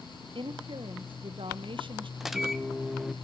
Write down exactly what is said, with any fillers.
influence the Dalmatian sheep.